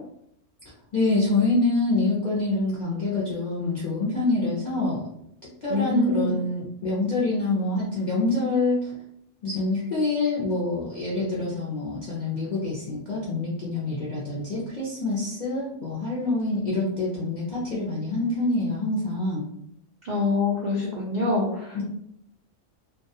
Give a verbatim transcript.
네. 저희는 이웃간의 좀 관계가 좀 좋은 편이라서 특별한 음. 그런 명절이나 뭐 하여튼 명절 무슨 휴일 뭐 예를 들어서 뭐 저는 미국에 있으니까 독립기념일이라든지 크리스마스 뭐 할로윈 이럴 때 동네 파티를 많이 하는 편이에요 항상. 어 그러시군요. 네.